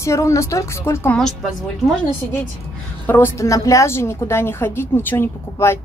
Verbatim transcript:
Ровно столько, сколько может позволить. Можно сидеть просто на пляже, никуда не ходить, ничего не покупать.